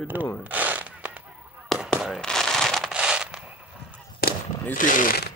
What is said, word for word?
What you doing? All right. These people